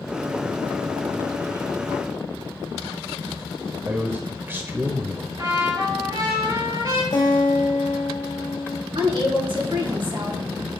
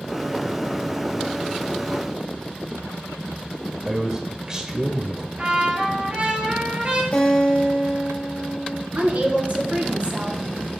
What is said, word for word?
I was extremely unable to free himself.